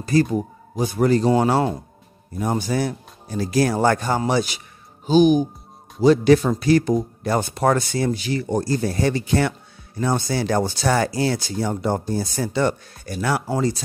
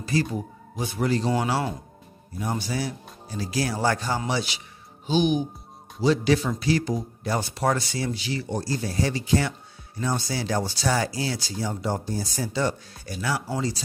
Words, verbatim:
people what's really going on. You know what I'm saying? And again, like how much, who, what different people that was part of C M G or even Heavy Camp, you know what I'm saying, that was tied into Young Dolph being sent up. And not only